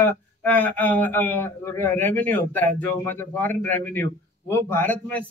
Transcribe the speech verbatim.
revenue होता है, जो मतलब फॉरेन रेवेन्यू, वो भारत में